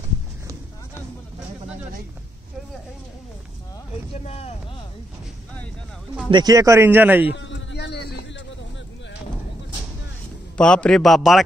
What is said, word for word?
देखिए एक और इंजन है। बाप रे बाप, बड़ा